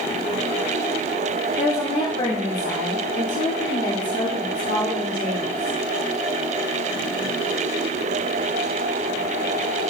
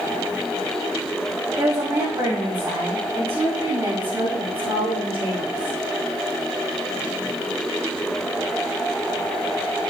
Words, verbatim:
There was a lamp burning inside, and two of the condensed smoke pits followed the tables.